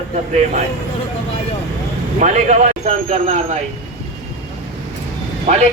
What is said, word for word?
प्रेम आहे. मालेगावात सहन करणार नाही. माले